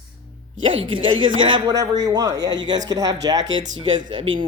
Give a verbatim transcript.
Yeah, you could. You guys can have whatever you want. Yeah, you guys could have jackets. You guys, I mean,